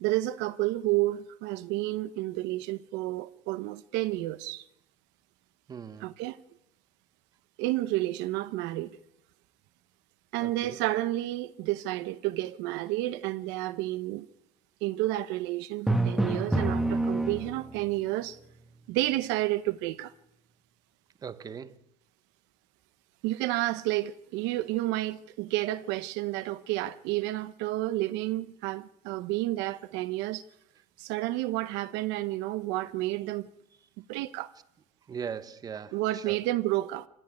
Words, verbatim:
There is a couple who, who has been in relation for almost ten years. Hmm. Okay, in relation, not married, and they Okay. suddenly decided to get married, and they have been into that relation for ten years, and after completion of ten years they decided to break up. Okay. You can ask, like, you you might get a question that, okay, uh, even after living, have uh, been there for ten years, suddenly what happened, and you know what made them break up, Yes, yeah, what sure. made them broke up.